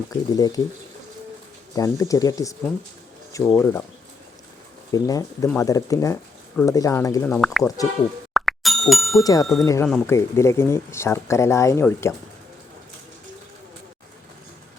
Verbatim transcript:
നമുക്ക് ഇതിലേക്ക് രണ്ട് ചെറിയ ടീസ്പൂൺ ചോറിടാം. പിന്നെ ഇത് മധുരത്തിന് ഉള്ളതിലാണെങ്കിലും നമുക്ക് കുറച്ച് ഉപ്പ് ഉപ്പ് ചേർത്തതിന് ശേഷം നമുക്ക് ഇതിലേക്ക് ഇനി ശർക്കര ലായനി ഒഴിക്കാം.